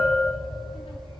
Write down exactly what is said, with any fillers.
(no speech)